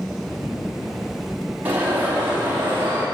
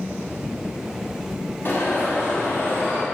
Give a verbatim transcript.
(no speech)